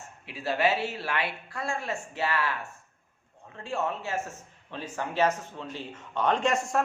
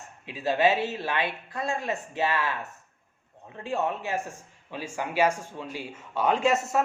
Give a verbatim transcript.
It is a very light, colorless gas. Already all gases, only some gases only. All gases are